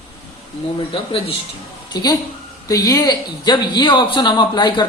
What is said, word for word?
Moment of resisting. ठीक है, तो ये जब ये ऑप्शन हम अप्लाई करते